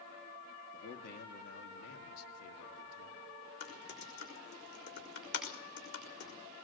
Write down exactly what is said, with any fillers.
The whole band were now unanimous in favor of the attack.